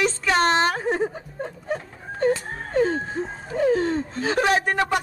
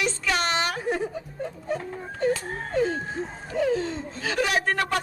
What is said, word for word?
ka! Ready na ba